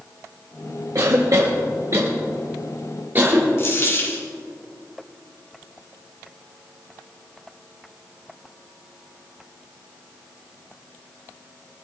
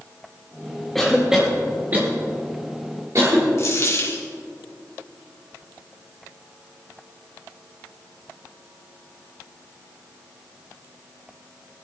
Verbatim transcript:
(no speech)